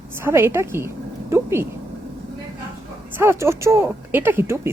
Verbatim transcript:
সারা এটা কি টুপি? সারা চোখ এটা কি টুপি?